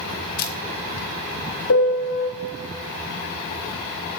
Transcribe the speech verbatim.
(no speech)